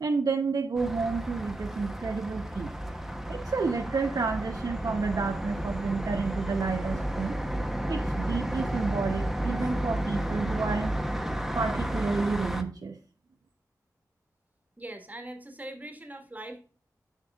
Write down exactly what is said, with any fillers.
and then they go home to eat this incredible feast. It's a little transition from the darkness of winter into the light of spring. It's deeply symbolic even for people who aren't particularly religious. Yes, and it's a celebration of life